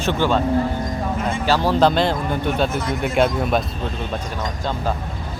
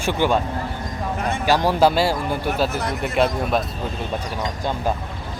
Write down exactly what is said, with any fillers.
শুক্রবার কেমন দামে উন্নত জাতের দুধের গাভী এবং বাছুর বাচ্চা কেনা হচ্ছে আমরা